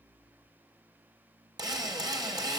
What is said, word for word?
(no speech)